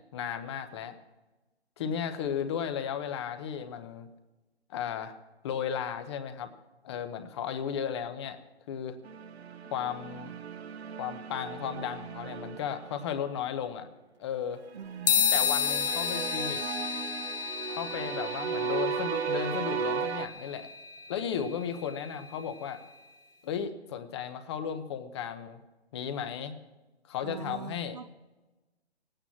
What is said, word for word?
นานมากแล้วทีนี้คือด้วยระยะเวลาที่มันเอ่อโรยลาใช่ไหมครับเออเหมือนเขาอายุเยอะแล้วเนี่ยคือความความปังความดังของเขาเนี่ยมันก็ค่อยๆลดน้อยลงอ่ะเออแต่วันหนึ่งเขาไปคลินิกเขาไปแบบว่าเหมือนโดนสะดุดเดินสะดุดล้มสักอย่างนี่แหละแล้วอยู่ๆก็มีคนแนะนำเขาบอกว่าเอ้ยสนใจมาเข้าร่วมโครงการนี้ไหมเขาจะทำให้